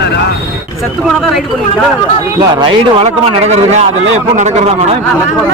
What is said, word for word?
சத்து போனா தான் ரைடு பண்ணுவீங்களா? இல்ல ரைடு வழக்கமா நடக்கிறதுங்க, அதுல எப்போ நடக்கிறதா மேடம்?